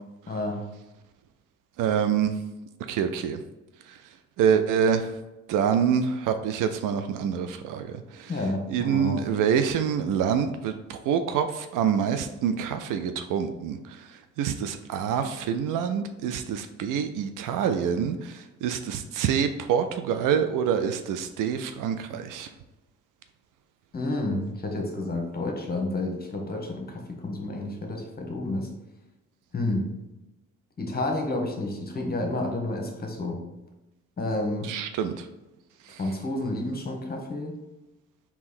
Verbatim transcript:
Ah. Ähm, okay, okay. Äh, dann habe ich jetzt mal noch eine andere Frage. Ja, In genau. welchem Land wird pro Kopf am meisten Kaffee getrunken? Ist es A. Finnland? Ist es B. Italien? Ist es C. Portugal oder ist es D. Frankreich? Hm, ich hätte jetzt gesagt Deutschland, weil ich glaube, Deutschland im Kaffeekonsum eigentlich relativ weit oben ist. Hm. Italien glaube ich nicht. Die trinken ja immer alle nur Espresso. Ähm, Stimmt. Franzosen lieben schon Kaffee.